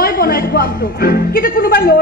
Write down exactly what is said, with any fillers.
মই বনাই দিব আমটো কিন্তু কোনোবা